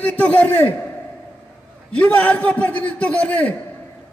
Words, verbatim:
प्रतिनिधित्व गर्ने, युवाहरूको प्रतिनिधित्व गर्ने